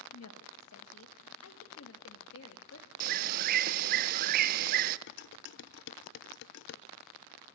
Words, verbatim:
No, said he, I think you have been very good.